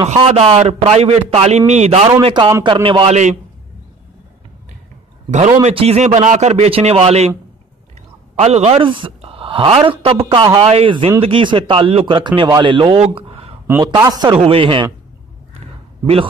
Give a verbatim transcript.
तनख्वाहदार private तालीमी इदारों में काम करने वाले, घरों में चीजें बनाकर बेचने वाले, अलगर्ज हर तबका हाय जिंदगी से ताल्लुक रखने वाले लोग मुतासर हुए हैं। बिल